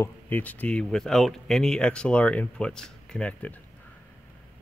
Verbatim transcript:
H D without any X L R inputs connected.